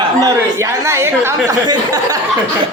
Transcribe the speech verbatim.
यांना एक काम